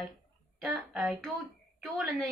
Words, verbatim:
I, I told, told and then